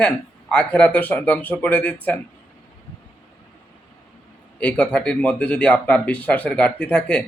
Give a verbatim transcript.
আখিরাতে ধ্বংস করে দিচ্ছেন। এই কথাটির মধ্যে যদি আপনার বিশ্বাসের ঘাটতি থাকে